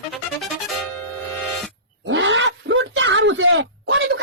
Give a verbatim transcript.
લૂંટ ક્યાં હારું છે? કોની દુકાન